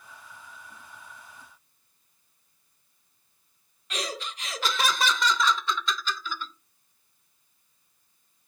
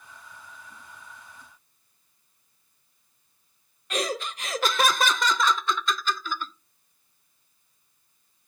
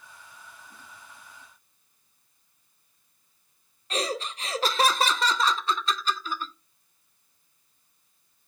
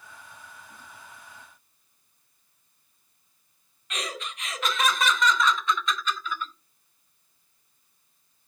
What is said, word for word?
(no speech)